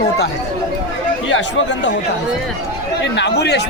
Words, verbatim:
होत आहे, ही अश्वगंधा होत आहे, हे नागुरी अश्व